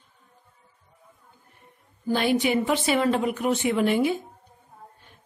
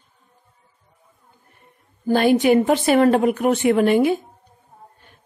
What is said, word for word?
Nine chain पर seven double crochet बनाएंगे।